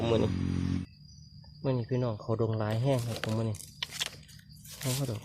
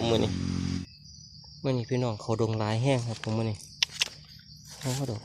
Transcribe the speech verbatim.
มือนี่มือนี่พี่น้องเขาดงลายแห้งครับผมมือนี่เขาก็ดอก